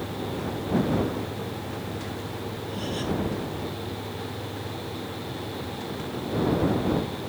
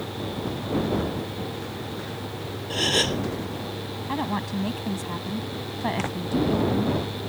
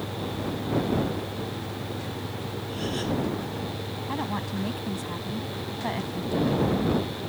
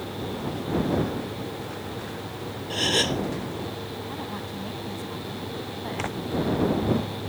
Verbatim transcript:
I don't want to make things happen, but if you do,